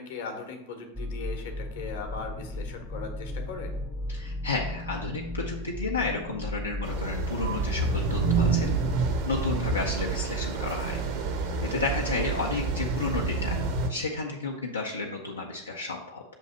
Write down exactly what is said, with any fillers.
কি আধুনিক প্রযুক্তি দিয়ে সেটাকে আবার বিশ্লেষণ করার চেষ্টা করে? হ্যাঁ, আধুনিক প্রযুক্তি দিয়ে না এরকম ধরনের মনে করেন পুরনো যে সকল তথ্য আছে, নতুনভাবে আসলে বিশ্লেষণ করা হয়। এতে দেখা যায় অনেক যে পুরনো ডেটা, সেখান থেকেও কিন্তু আসলে নতুন আবিষ্কার সম্ভব।